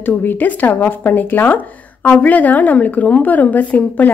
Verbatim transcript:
தூவிட்டு stove off பண்ணிக்கலாம். அவ்வளவுதான், நம்மளுக்கு ரொம்ப ரொம்ப சிம்பிள்